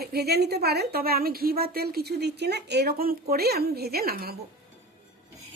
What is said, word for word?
ভেজে নিতে পারেন, তবে আমি ঘি বা তেল কিছু দিচ্ছি না, এরকম করেই আমি ভেজে নামাবো।